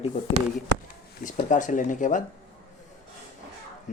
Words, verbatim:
होती रहेगी। इस प्रकार से लेने के बाद